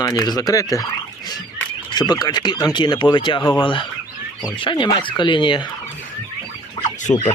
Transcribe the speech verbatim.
на ніч закрити, щоб качки там ті не повитягували. Вон ще німецька лінія. Супер.